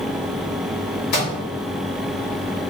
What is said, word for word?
(no speech)